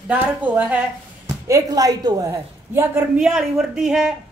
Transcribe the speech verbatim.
Dark हुआ है, एक लाइट हुआ है। या गर्मी वाली वर्दी है